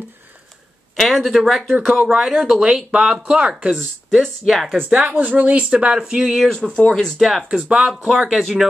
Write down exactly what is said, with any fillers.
And the director co-writer, the late Bob Clark. Because this, yeah, because that was released about a few years before his death. Because Bob Clark, as you know,